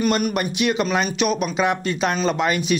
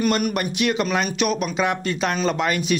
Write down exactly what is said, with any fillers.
mình bằng chia cầm lang cho bằng cà pi tăng là bài xì